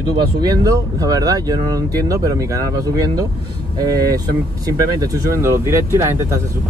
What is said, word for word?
YouTube va subiendo, la verdad, yo no lo entiendo, pero mi canal va subiendo. Eh, son, simplemente estoy subiendo los directos y la gente está se suscribiendo.